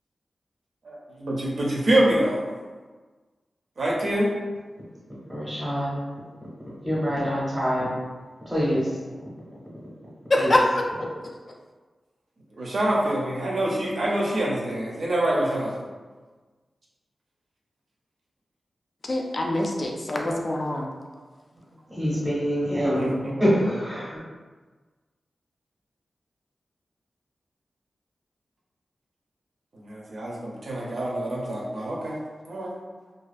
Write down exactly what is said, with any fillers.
But you, but you feel me though, right, Tim? You're right on time. Please. Please. Rashawn feel me. I know she. I know she understands. Ain't that right, Rashawn? I missed it. So what's going on? He's being him. Yeah, see, I was gonna pretend like I don't know what I'm talking about. Okay, all right.